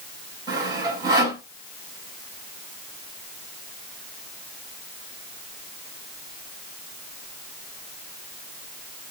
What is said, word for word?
(no speech)